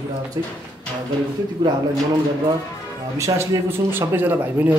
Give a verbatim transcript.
कुराहरू चाहिँ गरेको थियो। ती कुराहरूलाई मनन गरेर विश्वास लिएको छु सबैजना भाइ बहिनी